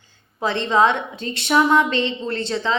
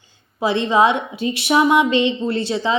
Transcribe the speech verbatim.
પરિવાર રિક્ષામાં બેગ ભૂલી જતા